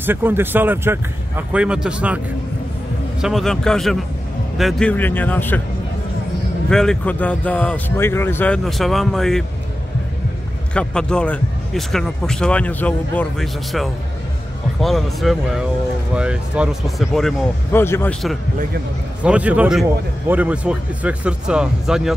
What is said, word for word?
Sekunde Salerčak, ako imate snage. Samo da vam kažem da je divljenje naše veliko, da, da smo igrali zajedno sa vama i kapa dole, iskreno poštovanje za ovu borbu i za sve ovo. Hvala na svemu, ovaj, stvarno smo se borimo... Dođi, majstore. Legenda. Stvarno se borimo, borimo iz svog, iz sveg srca, zadnji